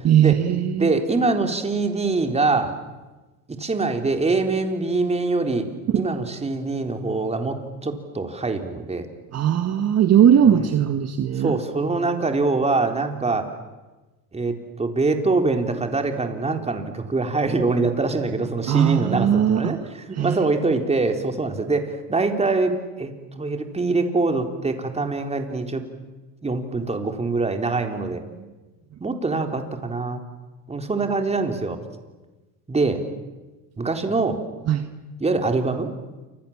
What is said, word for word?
で、で、今の シーディー がいちまいで A 面、B 面より今の シーディー の方がもうちょっと入るので。ああ、容量も違うんですね。そう、そのなんか量は、なんか、えー、っと、ベートーベンだか誰かの何かの曲が入るようになったらしいんだけど、その シーディー の長さっていうのはね。まあ、それ置いといて、そうそうなんですよ。で、大体、えっと、エルピー レコードって片面がにじゅうよんぷんとかごふんぐらい長いもので、もっと長くあったかな。そんな感じなんですよ。で、昔の、はい、いわゆるアルバム